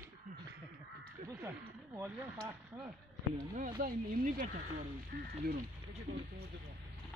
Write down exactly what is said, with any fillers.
Bukan, ini mau lihat tak? Nah, dah ini ini pecah keluar jurung.